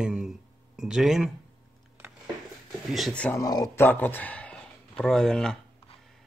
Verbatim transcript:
Джейн. Пишется она вот так вот правильно.